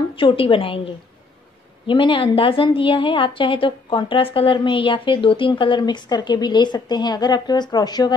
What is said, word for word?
हम चोटी बनाएंगे। ये मैंने अंदाज़न दिया है, आप चाहे तो कॉन्ट्रास्ट कलर में या फिर दो तीन कलर मिक्स करके भी ले सकते हैं। अगर आपके पास क्रोशियो का